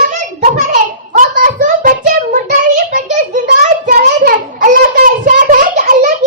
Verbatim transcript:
दफन है और मासूम बच्चे मुर्दा ये करके जिंदा जावेद है। अल्लाह का इरशाद है कि अल्लाह की